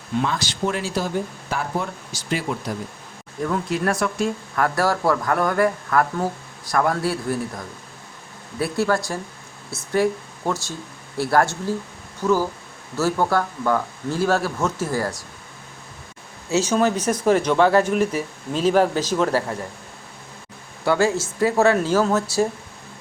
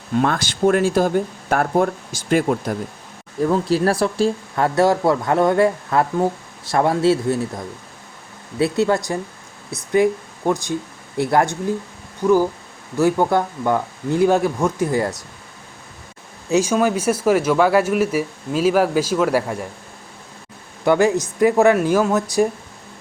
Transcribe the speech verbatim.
Mask পরে নিতে হবে, তারপর স্প্রে করতে হবে এবং কীটনাশকটি হাত দেওয়ার পর ভালোভাবে হাত মুখ সাবান দিয়ে ধুয়ে নিতে হবে। দেখতেই পাচ্ছেন স্প্রে করছি, এই গাছগুলি পুরো দই পোকা বা মিলিবাগে ভর্তি হয়ে আছে। এই সময় বিশেষ করে জবা গাছগুলিতে মিলিবাগ বেশি করে দেখা যায়। তবে স্প্রে করার নিয়ম হচ্ছে